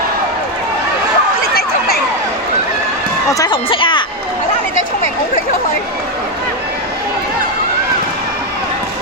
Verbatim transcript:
你仔聰明，我仔紅色啊！係啦，你仔聰明，拱佢出去。